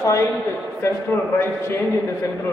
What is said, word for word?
Find the central right change in the central